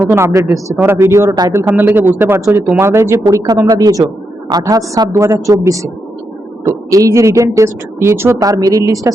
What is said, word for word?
নতুন আপডেট এসেছে। তোমরা ভিডিওর টাইটেল থাম্বনেল দেখে বুঝতে পারছো যে তোমাদের যে পরীক্ষা তোমরা দিয়েছো আঠাশ সাত দু হাজার চব্বিশে, তো এই যে রিটেন টেস্ট দিয়েছো তার মেরিট লিস্টটা